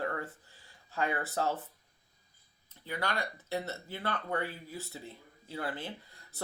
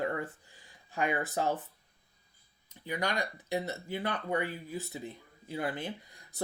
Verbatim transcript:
the earth, higher self, you're not in the, you're not where you used to be. You know what I mean? So